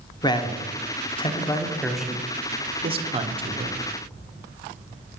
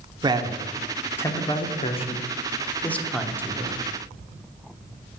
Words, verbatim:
Well, everybody person is trying to win.